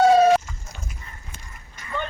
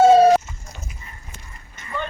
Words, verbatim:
বল